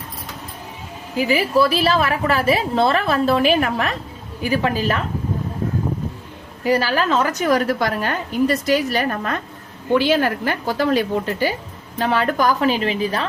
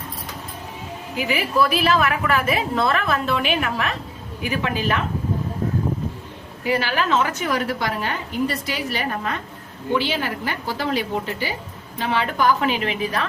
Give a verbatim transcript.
இது கொதிலாம் வரக்கூடாது, நுர வந்தோடனே நம்ம இது பண்ணிடலாம். இது நல்லா நுரைச்சி வருது பாருங்க. இந்த ஸ்டேஜ்ல நம்ம பொடியா நறுக்குன கொத்தமல்லியை போட்டுட்டு நம்ம அடுப்பு ஆஃப் பண்ணிட வேண்டியதுதான்.